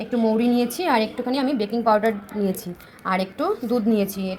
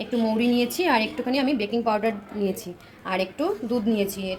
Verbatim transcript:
একটু মৌরি নিয়েছি আর একটুখানি আমি বেকিং পাউডার নিয়েছি আর একটু দুধ নিয়েছি।